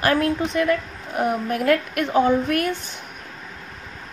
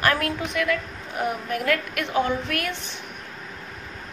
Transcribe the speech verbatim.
I mean to say that uh, magnet is always